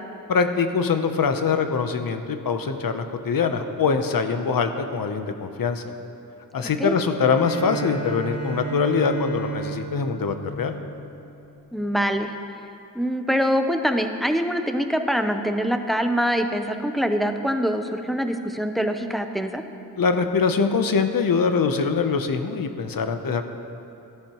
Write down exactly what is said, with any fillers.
Practica usando frases de reconocimiento y pausa en charlas cotidianas o ensaya en voz alta con alguien de confianza. Así te ¿ok? resultará más fácil intervenir con naturalidad cuando lo necesites en un debate real. Vale. Mm, pero cuéntame, ¿hay alguna técnica para mantener la calma y pensar con claridad cuando surge una discusión teológica tensa? La respiración consciente ayuda a reducir el nerviosismo y pensar antes de